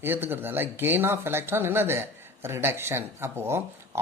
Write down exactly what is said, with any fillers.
ஏற்றுக்கிறதால gain of electron என்னது reduction. அப்போது